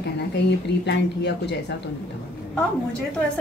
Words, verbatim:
कहना है, कहीं ये प्री प्लान थी या कुछ ऐसा तो नहीं था? आ, मुझे तो ऐसा